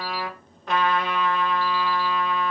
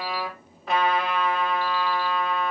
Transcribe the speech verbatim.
(no speech)